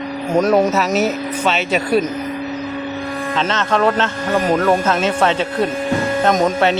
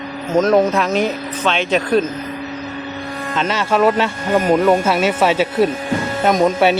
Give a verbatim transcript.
หมุนลงทางนี้ไฟจะขึ้นหันหน้าเข้ารถนะเราหมุนลงทางนี้ไฟจะขึ้นถ้าหมุนไป